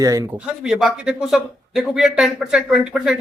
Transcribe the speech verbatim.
इनको। हाँ जी भैया, बाकी देखो सब देखो भैया टेन परसेंट ट्वेंटी परसेंट